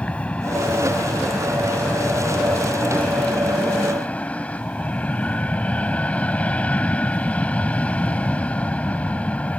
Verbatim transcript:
(no speech)